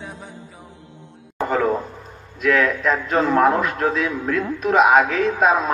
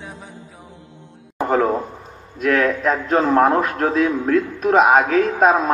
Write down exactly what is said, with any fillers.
হলো যে একজন মানুষ যদি মৃত্যুর আগেই তার